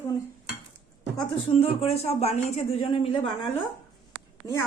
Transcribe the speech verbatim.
কত সুন্দর করে সব বানিয়েছে, দুজনে মিলে বানালো। নিয়ে